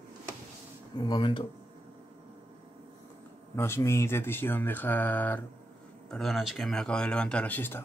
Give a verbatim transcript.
Un momento. No es mi decisión dejar... Perdona, es que me acabo de levantar la siesta.